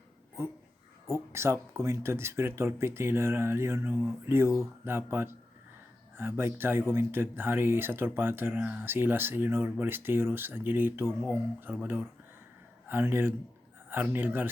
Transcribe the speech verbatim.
Usap komento ti spiritual pit healer uh, Leo, Leo dapat uh, baik tayo commented hari sa Torpater uh, Silas Eleanor Ballesteros Angelito Moong Salvador Arnel Arnel Garcia